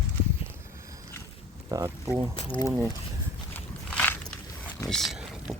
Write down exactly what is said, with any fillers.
Так, по вуни ось